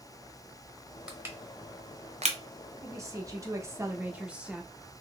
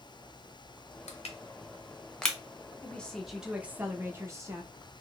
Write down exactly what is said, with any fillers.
I beseech you to accelerate your step.